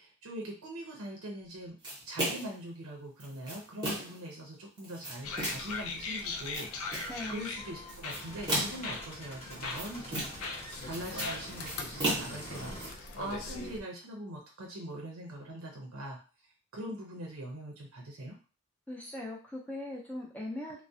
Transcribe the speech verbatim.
좀 이렇게 꾸미고 다닐 때는 이제 자기 만족이라고 그러나요? 그런 부분에 있어서 조금 더 잘 자신감이 생기고 그럴 수도 있을 것 같은데 지금은 어떠세요? 그건 좀 달라지시는 것도 있어요. 나갈 때는 아 사람들이 날 쳐다보면 어떡하지 뭐 이런 생각을 한다던가 그런 부분에서 영향을 좀 받으세요? 글쎄요. 그게 좀 애매하긴